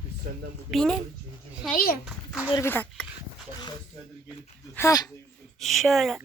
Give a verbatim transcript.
Binin. Hayır. Dur bir dakika. Heh. Şöyle.